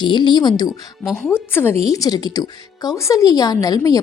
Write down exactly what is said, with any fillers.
ಆಕೆಯಲ್ಲಿ ಒಂದು ಮಹೋತ್ಸವವೇ ಜರುಗಿತು. ಕೌಸಲ್ಯೆಯ ನಲ್ಮೆಯ